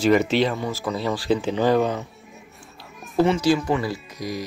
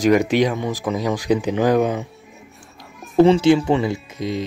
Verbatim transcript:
divertíamos, conocíamos gente nueva. Hubo un tiempo en el que